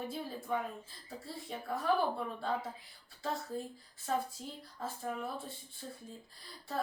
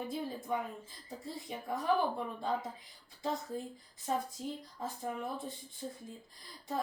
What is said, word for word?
Будівлі тварин, таких як агама бородата, птахи, савці, астронавти цих літ та